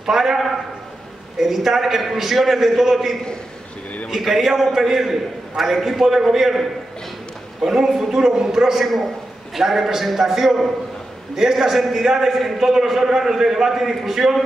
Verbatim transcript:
para evitar exclusiones de todo tipo. Y queríamos pedirle al equipo de gobierno, con un futuro muy próximo, la representación de estas entidades en todos los órganos de debate y discusión